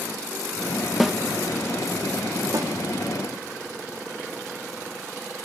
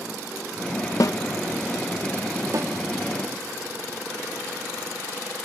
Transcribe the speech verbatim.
(no speech)